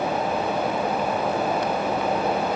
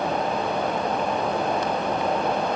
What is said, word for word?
(no speech)